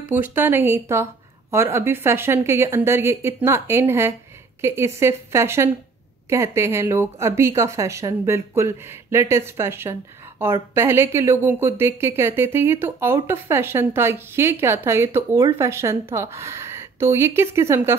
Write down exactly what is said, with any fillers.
पूछता नहीं था। और अभी फैशन के अंदर ये इतना इन है कि इससे फैशन कहते हैं लोग, अभी का फैशन, बिल्कुल लेटेस्ट फैशन। और पहले के लोगों को देख के कहते थे ये तो आउट ऑफ फैशन था, ये क्या था, ये तो ओल्ड फैशन था। तो ये किस किस्म का